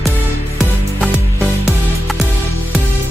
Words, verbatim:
(no speech)